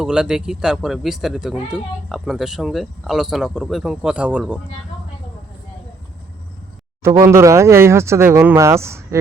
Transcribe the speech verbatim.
ওগুলা দেখি, তারপরে বিস্তারিত কিন্তু আপনাদের সঙ্গে আলোচনা করব এবং কথা বলবো। তো বন্ধুরা, এই হচ্ছে দেখুন মাছ।